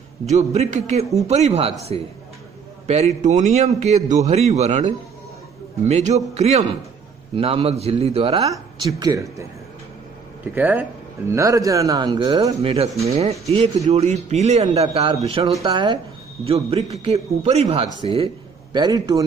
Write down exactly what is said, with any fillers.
जो वृक्क के ऊपरी भाग से पेरिटोनियम के दोहरी वर्ण मेजोक्रियम नामक झिल्ली द्वारा चिपके रहते हैं। ठीक है, नर जननांग मेढक में एक जोड़ी पीले अंडाकार वृषण होता है जो वृक्क के ऊपरी भाग से पेरिटोनियम